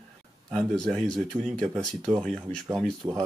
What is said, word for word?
and there is a tuning capacitor here which permits to have